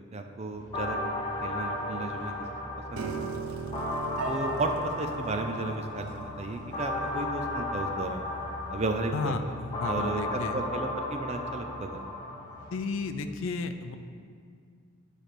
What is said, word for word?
कि आपको ज़्यादा खेलना-मिलना-जुलना किसी से पसंद नहीं है। तो और थोड़ा-सा इसके बारे में ज़रा विस्तार से बताइए कि क्या आपका कोई दोस्त नहीं था उस दौरान अ, व्यावहारिक तौर पे हाँ, हाँ, और हाँ, देखिए आपको अकेलापन ही बड़ा अच्छा लगता था? जी, देखिए